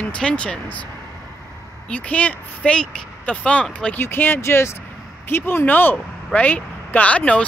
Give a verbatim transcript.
intentions. You can't fake the funk. Like, you can't just, people know, right? God knows